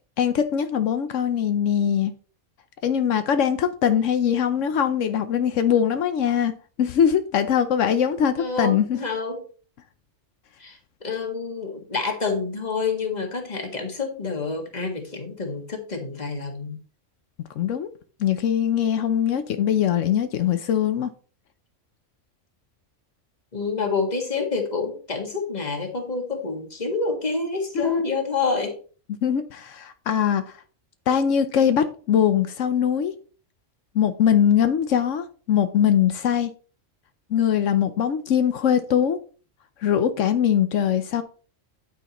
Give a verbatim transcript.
An thích nhất là bốn câu này nè. Ê, nhưng mà có đang thất tình hay gì không? Nếu không thì đọc lên sẽ buồn lắm đó nha. Tại thơ của bạn giống thơ thất tình. Không, không. Ừm, đã từng thôi nhưng mà có thể cảm xúc được, ai mà chẳng từng thất tình vài lần. Cũng đúng. Nhiều khi nghe không nhớ chuyện bây giờ lại nhớ chuyện hồi xưa đúng không? Ừ, mà buồn tí xíu thì cũng cảm xúc mà, để có vui có buồn xíu, ok, let's go, vô thôi. À, ta như cây bách buồn sau núi, một mình ngắm gió, một mình say. Người là một bóng chim khuê tú, rủ cả miền trời sông.